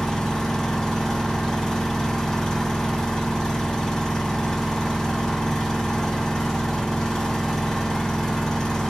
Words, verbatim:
(no speech)